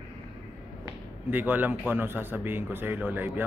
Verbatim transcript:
Hindi ko alam kung ano sasabihin ko sa iyo, Lola Ivy.